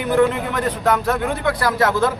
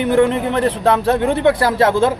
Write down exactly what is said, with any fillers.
मिरवणुकीमध्ये सुद्धा आमचा विरोधी पक्ष आमच्या अगोदर